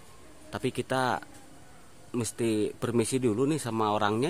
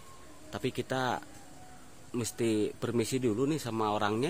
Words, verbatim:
Tapi kita mesti permisi dulu nih sama orangnya.